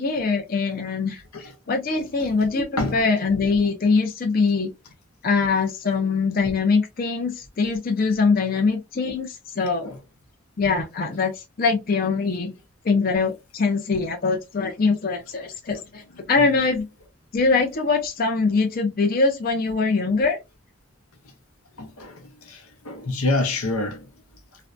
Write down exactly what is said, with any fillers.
here. And what do you think? What do you prefer? And they they used to be uh some dynamic things. They used to do some dynamic things. So yeah, uh, that's like the only thing that I can say about flu- influencers. Because I don't know if do you like to watch some YouTube videos when you were younger? Yeah, sure.